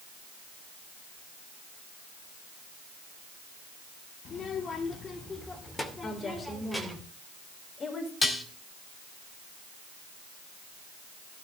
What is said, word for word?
No one, because he got the objection one. It was